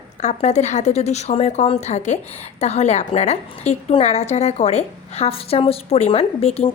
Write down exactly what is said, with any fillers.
আপনাদের হাতে যদি সময় কম থাকে তাহলে আপনারা একটু নাড়াচাড়া করে হাফ চামচ পরিমাণ বেকিং